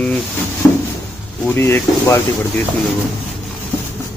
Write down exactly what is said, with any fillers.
पूरी एक बाल्टी पड़ती है इसमें देखो।